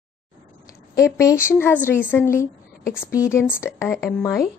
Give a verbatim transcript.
A patient has recently experienced a M I.